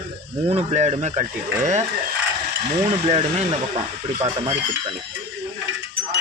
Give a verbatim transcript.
மூணு பிளேடுமே கழட்டிட்டு மூணு பிளேடுமே இந்த பக்கம் இப்படி பார்த்த மாதிரி ஃபிட் பண்ணி